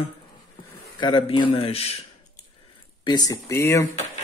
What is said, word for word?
carabinas P C P.